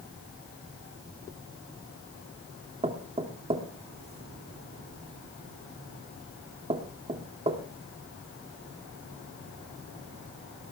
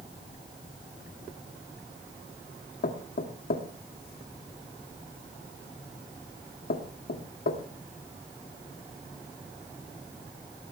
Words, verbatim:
(no speech)